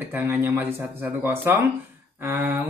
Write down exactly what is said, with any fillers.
tegangannya masih satu satu kosong. Uh,